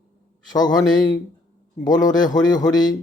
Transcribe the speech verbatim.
সঘনেই বলো রে হরি হরি।